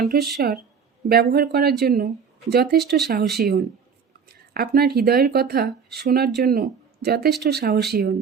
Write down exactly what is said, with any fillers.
কণ্ঠস্বর ব্যবহার করার জন্য যথেষ্ট সাহসী হন। আপনার হৃদয়ের কথা শোনার জন্য যথেষ্ট সাহসী হন।